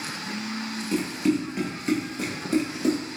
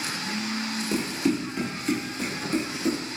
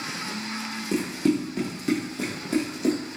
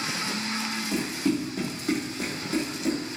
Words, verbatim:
(no speech)